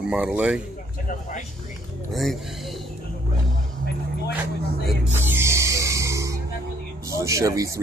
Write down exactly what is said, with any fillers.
Model A, right? It's, it's a Chevy three